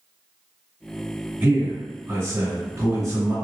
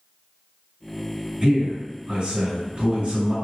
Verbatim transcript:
Here, I said, pulling some